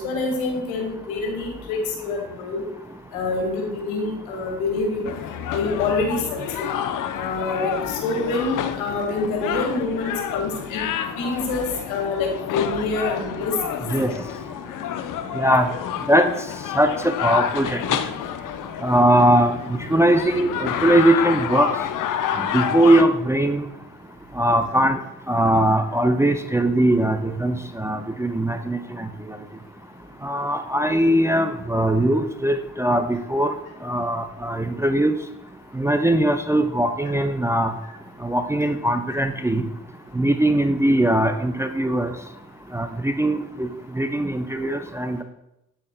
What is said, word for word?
Visualizing can really tricks your mind uh, into believing, uh, believing uh, you already succeed. Uh, like, so when uh, when the real moments comes, it feels us uh, like familiar and less Yes, exciting. yeah, that's such a powerful technique. Uh, visualizing visualization works before your brain uh, can't uh, always tell the uh, difference uh, between imagination and reality. Uh, I have uh, used it uh, before uh, uh, interviews. Imagine yourself walking in, uh, uh, walking in confidently, meeting in the uh, interviewers, uh, greeting greeting the interviewers, and